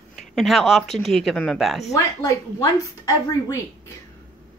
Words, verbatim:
And how often do you give him a bath? What, like once every week.